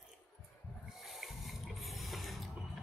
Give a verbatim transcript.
(no speech)